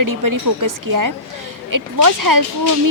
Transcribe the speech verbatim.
Deeply focus किया है. It was helpful for me